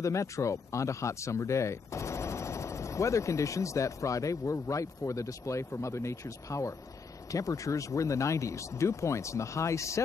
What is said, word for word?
The Metro on a hot summer day. Weather conditions that Friday were ripe for the display for Mother Nature's power. Temperatures were in the nineties, dew points in the high seventies.